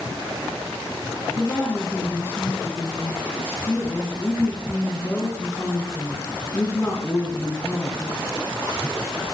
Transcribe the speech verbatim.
Cela rejoint he was in between those who found him, did not live in the